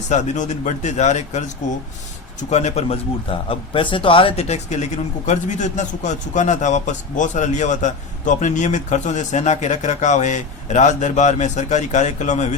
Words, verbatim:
पैसा दिनों दिन बढ़ते जा रहे कर्ज को चुकाने पर मजबूर था। अब पैसे तो आ रहे थे टैक्स के, लेकिन उनको कर्ज भी तो इतना चुका, चुकाना था, वापस बहुत सारा लिया हुआ था। तो अपने नियमित खर्चों से सेना के रख रखाव है, राज दरबार में, सरकारी कार्यक्रमों में